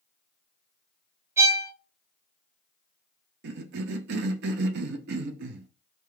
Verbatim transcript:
(no speech)